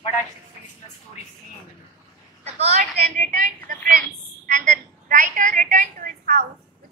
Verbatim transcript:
What actually finished the story scene? The bird then returned to the prince, and the writer returned to his house